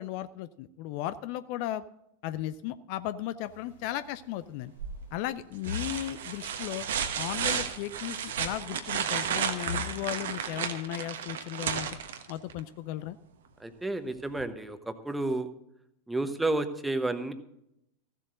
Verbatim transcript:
రెండు వార్తలొచ్చింది. ఇప్పుడు వార్తల్లో కూడా అది నిజమో, అబద్ధమో చెప్పడానికి చాలా కష్టమవుతుందండి. అలాగే మీ దృష్టిలో ఆన్‌లైన్‌లో ఫేక్ న్యూస్ ఎలా గుర్తించగలరు? మీ అనుభవాలు మీకేమైనా ఉన్నాయా? సూచనలు ఏమైనా మాతో పంచుకోగలరా? అయితే నిజమే అండి. ఒకప్పుడు న్యూస్‌లో వచ్చేవన్నీ